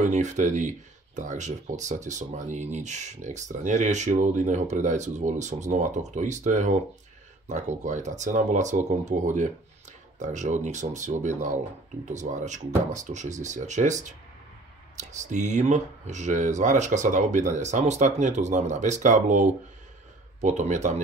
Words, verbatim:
vtedy, takže v podstate som ani nič extra neriešil od iného predajcu, zvolil som znova tohto istého, nakoľko aj tá cena bola celkom v pohode, takže od nich som si objednal túto zváračku Gamma stošesťdesiatšesť s tým, že zváračka sa dá objednať aj samostatne, to znamená bez káblov, potom je tam